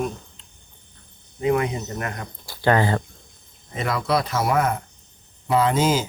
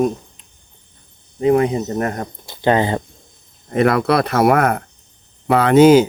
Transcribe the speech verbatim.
นี่มาเห็นกันนะครับใช่ครับไอเราก็ถามว่ามานี่